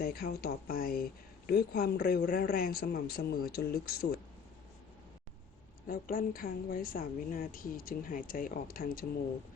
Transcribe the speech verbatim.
ใจเข้าต่อไปด้วยความเร็วและแรงสม่ำเสมอจนลึกสุดแล้วกลั้นค้างไว้สามวินาทีจึงหายใจออกทางจมูก